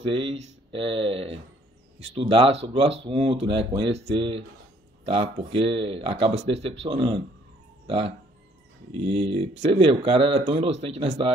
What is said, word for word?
vocês é, estudar sobre o assunto, né? Conhecer, tá? Porque acaba se decepcionando, tá? E você vê, o cara era tão inocente nessa área.